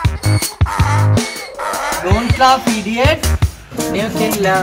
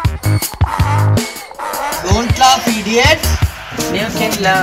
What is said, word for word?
Don't laugh, idiots. You can laugh.